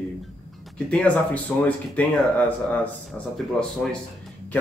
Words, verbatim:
que tem as aflições, que tem as, as, as atribulações,